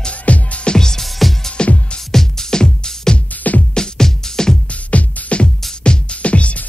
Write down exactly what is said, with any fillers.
(no speech)